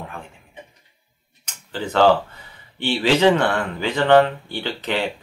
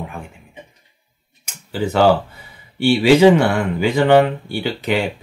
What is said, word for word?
하게 됩니다. 그래서 이 외전은 외전은 이렇게